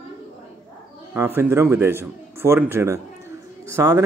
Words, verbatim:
ആഭ്യന്തരം വിദേശം. Foreign trade Sadhana